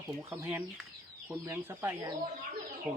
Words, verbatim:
ผมคำแหนคนเมืองสะปะยาง